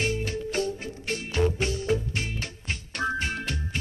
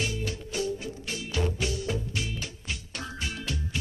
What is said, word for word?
(no speech)